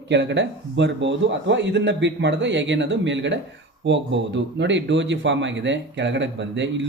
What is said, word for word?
ಕೆಳಗಡೆ ಬರ್ಬೋದು, ಅಥವಾ ಇದನ್ನ ಬೀಟ್ ಮಾಡಿದ್ರೆ ಎಗೇನ್ ಅದು ಮೇಲ್ಗಡೆ ಹೋಗ್ಬಹುದು. ನೋಡಿ ಡೋಜಿ ಫಾರ್ಮ್ ಆಗಿದೆ, ಕೆಳಗಡೆ ಬಂದಿದೆ. ಇಲ್ಲಿ